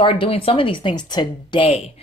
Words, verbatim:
start doing some of these things today.